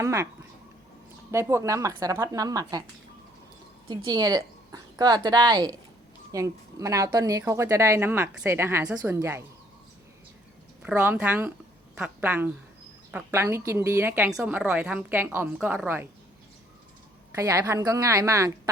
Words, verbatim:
น้ำหมักได้พวกน้ำหมักสารพัดน้ำหมักอะจริงๆก็จะได้อย่างมะนาวต้นนี้เขาก็จะได้น้ำหมักเศษอาหารซะส่วนใหญ่พร้อมทั้งผักปลังผักปลังนี่กินดีนะแกงส้มอร่อยทำแกงอ่อมก็อร่อยขยายพันธุ์ก็ง่ายมาก